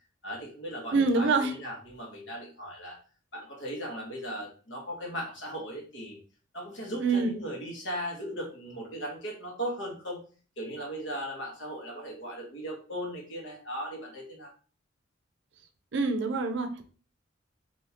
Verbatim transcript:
Á, thì không biết là gọi điện Ừm, đúng thoại rồi. thì như thế nào, nhưng mà mình đang định hỏi là bạn có thấy rằng là bây giờ nó có cái mạng xã hội ấy, thì nó cũng sẽ giúp cho những Ừm. người đi xa giữ được một cái gắn kết nó tốt hơn không? Kiểu như là, bây giờ là mạng xã hội là có thể gọi được video call này kia này, đó, thì bạn thấy thế nào? Ừm, đúng rồi, đúng rồi.